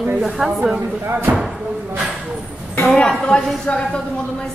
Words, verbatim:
Arrasando. É, então a gente joga todo mundo no